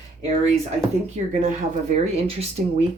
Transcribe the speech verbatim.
Aries, I think you're going to have a very interesting week